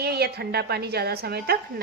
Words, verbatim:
ये ठंडा पानी ज़्यादा समय तक